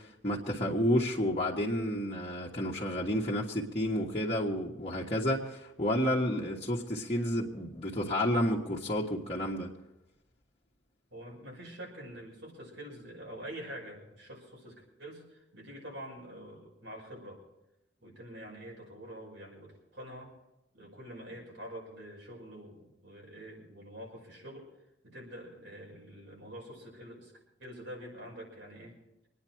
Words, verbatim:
ما اتفقوش وبعدين آه، كانوا شغالين في نفس التيم وكده و- وهكذا، ولا السوفت سكيلز بتتعلم من الكورسات والكلام ده؟ هو مفيش شك ان السوفت سكيلز او اي حاجه مش شرط السوفت سكيلز بتيجي طبعا آه، مع الخبره، ويتم يعني ايه تطورها ويعني واتقانها. كل ما ايه بتتعرض لشغل و- وايه ولمواقف في الشغل، بتبدا آه، الموضوع السوفت سكيلز ده بيبقى عندك يعني ايه